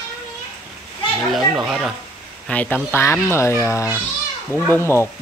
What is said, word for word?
Nó lớn rồi hết rồi. hai tám tám rồi bốn bốn một